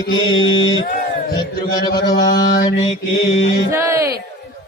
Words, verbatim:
की, शत्रुघ्न भगवान की जय।